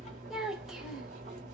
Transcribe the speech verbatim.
No.